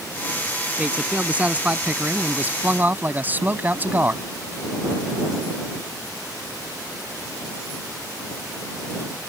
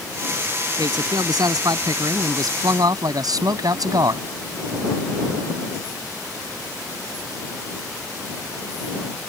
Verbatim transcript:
Gates had failed to satisfy Pickering and was flung off like a smoked-out cigar.